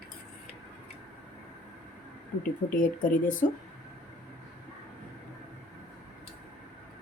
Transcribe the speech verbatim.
તૂટી ફૂટી એડ કરી દઈશું।